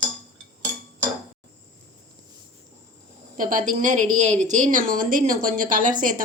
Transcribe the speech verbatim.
இப்போ பார்த்திங்கன்னா ரெடி ஆயிடுச்சு. நம்ம வந்து இன்னும் கொஞ்சம் கலர் சேர்த்த